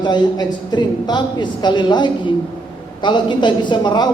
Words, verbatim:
kayak ekstrim, tapi sekali lagi kalau kita bisa merawat